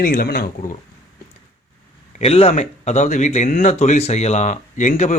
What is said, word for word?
இல்லாமல் நாங்கள் கொடுக்குறோம் எல்லாமே. அதாவது வீட்டில் என்ன தொழில் செய்யலாம், எங்கே போய்